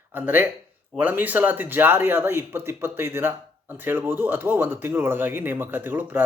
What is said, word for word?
ಅಂದರೆ ಒಳ ಮೀಸಲಾತಿ ಜಾರಿಯಾದ ಇಪ್ಪತ್ತು ಇಪ್ಪತ್ತೈದು ದಿನ ಅಂತ ಹೇಳ್ಬೋದು, ಅಥವಾ ಒಂದು ತಿಂಗಳ ಒಳಗಾಗಿ ನೇಮಕಾತಿಗಳು ಪ್ರಾರಂಭ